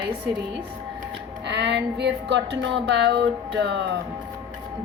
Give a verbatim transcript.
series, and we have got to know about uh,